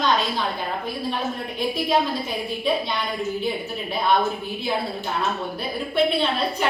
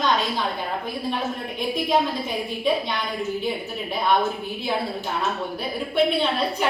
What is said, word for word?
അറിയുന്ന ആൾക്കാരാണ്. അപ്പോൾ ഇത് നിങ്ങളുടെ മുന്നോട്ട് എത്തിക്കാമെന്ന് കരുതിയിട്ട് ഞാനൊരു വീഡിയോ എടുത്തിട്ടുണ്ട്. ആ ഒരു വീഡിയോ ആണ് നിങ്ങൾ കാണാൻ പോകുന്നത്. ഒരു പെണ്ണ് കാണാൻ